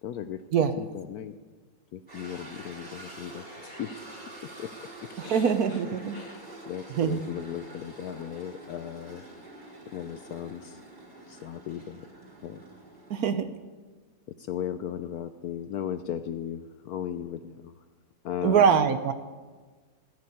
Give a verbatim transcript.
That was a great Yeah. question for night. If you were a hero, you were going That's crazy to look like that, man. Uh, and it sounds sloppy, but hey, it's a way of going about things. No one's judging you. Only you would know. Um, Right.